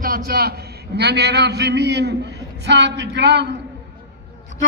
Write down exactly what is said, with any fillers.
Ngane Razimin, Zate Gram,